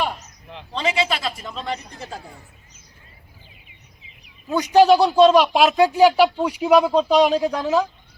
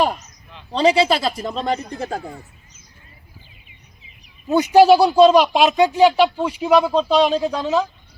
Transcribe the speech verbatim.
অনেকেই তাকাচ্ছি না, আমরা মাটির দিকে তাকাই আছি। পুশটা যখন করবা পারফেক্টলি একটা পুশ কিভাবে করতে হয় অনেকে জানে না।